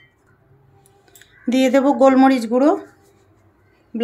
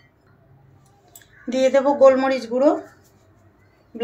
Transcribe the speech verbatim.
দিয়ে দেব গোলমরিচ গুঁড়ো।